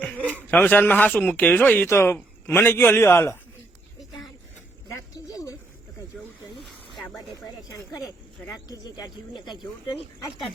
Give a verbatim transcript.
સંસારમાં હાસુ મૂકે છો ઈ તો મને કયો લ્યો હાલો રાખી જઈએ ને તો કઈ જોવું તો નહીં આ બધે પરેશાન કરે તો રાખી જઈએ જીવને કઈ જોવું તો નહીં આજ